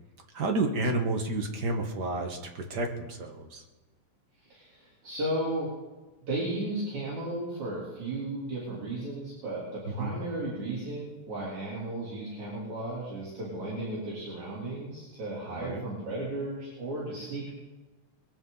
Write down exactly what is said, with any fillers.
How do animals use camouflage to protect themselves? So they use camo for a few different reasons, but the Hmm. primary reason why animals use camouflage is to blend in with their surroundings, to hide Right. from predators, or to sneak.